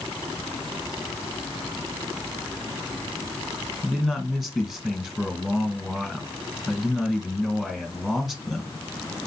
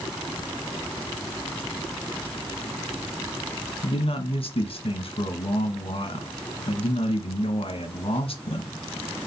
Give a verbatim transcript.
I did not miss these things for a long while. I did not even know I had lost them.